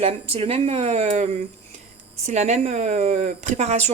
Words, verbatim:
C'est le même, euh, c'est la même euh, préparation.